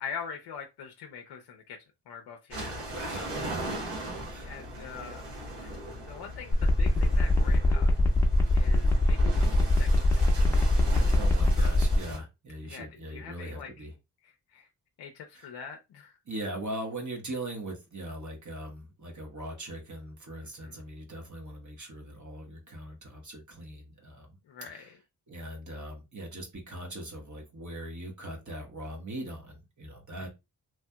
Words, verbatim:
I already feel like there's two main cooks in the kitchen when we're both here. And uh, the one thing, the big thing that I worry about is making sex. Oh my gosh, yeah. Yeah, you should, yeah, yeah you, you really any, have like, to be. Any tips for that? Yeah, well, when you're dealing with, yeah, like um, like a raw chicken, for instance, I mean, you definitely want to make sure that all of your countertops are clean. Um, right. And um, yeah, just be conscious of like where you cut that raw meat on. You know, that